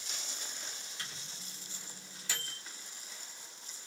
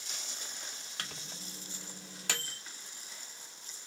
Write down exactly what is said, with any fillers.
(no speech)